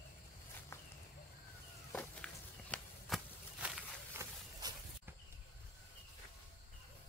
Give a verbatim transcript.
(no speech)